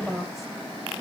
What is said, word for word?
box.